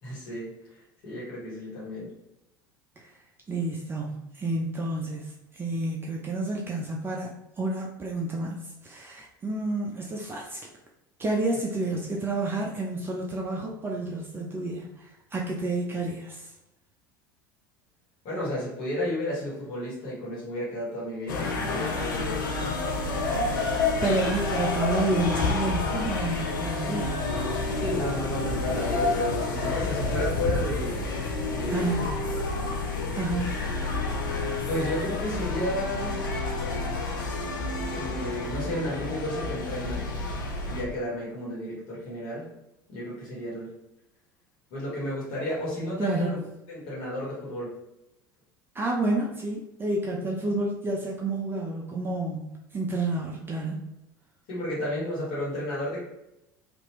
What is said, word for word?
Sí, sí, yo creo que sí también. Listo. Entonces, eh, creo que nos alcanza para una pregunta más. Mm, esto es fácil. ¿Qué harías si tuvieras que trabajar en un solo trabajo por el resto de tu vida? ¿A qué te dedicarías? Bueno, o sea, si pudiera yo hubiera sido futbolista y con eso me hubiera quedado toda mi vida. Pero para toda la vida, no, Sí, no, no, no, no, para la vida, pero no sé si fuera fuera de, de eso. Ajá, ajá. Pues yo creo que sería, eh, no sé, en algún punto se tendrán y a quedarme ahí como de director general. Yo creo que sería el- pues lo que me gustaría, o si no, también a lo Claro. mejor de entrenador de fútbol. Ah, bueno, sí, dedicarte al fútbol, ya sea como jugador o como entrenador, claro. Sí, porque también, o sea, pero entrenador de